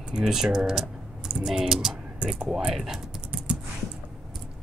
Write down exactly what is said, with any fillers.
user name required.